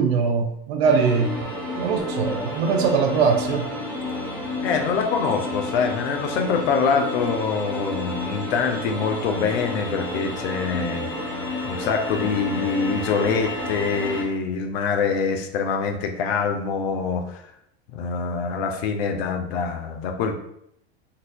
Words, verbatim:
Magari, non lo so, ho pensato alla Croazia. Eh, non la conosco, sai, me ne hanno sempre parlato in tanti molto bene perché c'è un sacco di, di isolette, il mare è estremamente calmo, eh, alla fine da, da- da quel